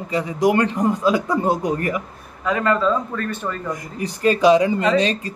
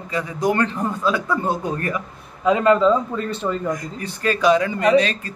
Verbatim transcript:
कैसे दो मिनट में मसाला तक नोक हो गया। अरे मैं बता रहा हूँ पूरी स्टोरी क्या होती थी। इसके कारण मैंने